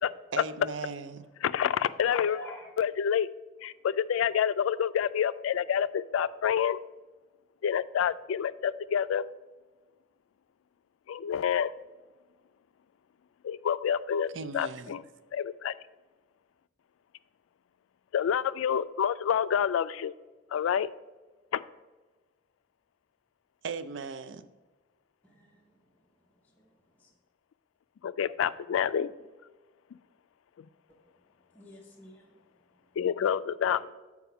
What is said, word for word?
Amen. And I mean, late. But good thing I got it. The Holy Ghost got me up, and I got up and started praying. Then I started getting myself together. Amen. He woke me up and I started praying for everybody. So love you. Most of all, God loves you. All right? Amen. Okay, Prophet Natalie. Yes, ma'am. You can close us out.